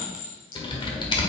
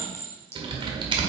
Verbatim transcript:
(no speech)